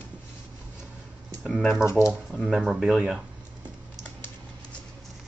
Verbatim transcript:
memorable memorabilia.